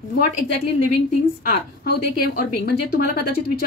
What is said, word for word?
What exactly living things R, how they came or Bing. म्हणजे तुम्हाला कदाचित विचार